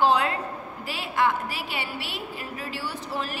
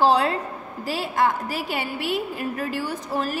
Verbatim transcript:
called, they are, they can be introduced only